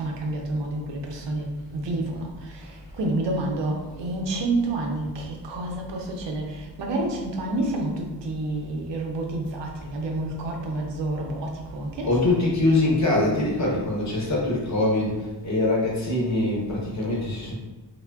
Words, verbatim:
ha cambiato il modo in cui le persone vivono. Quindi mi domando, in cento anni che cosa può succedere? Magari in cento anni siamo tutti robotizzati, abbiamo il corpo mezzo robotico. Che o tutti chiusi in casa. Ti ricordi quando c'è stato il Covid e i ragazzini praticamente si